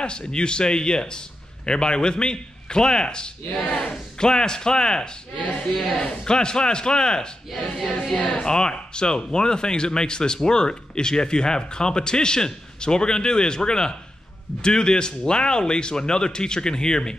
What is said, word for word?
And you say yes. Everybody with me? Class. Yes. Class, class. Yes, yes. Class, class, class. Yes, yes, yes. All right. So one of the things that makes this work is if you have competition. So what we're going to do is we're going to do this loudly so another teacher can hear me.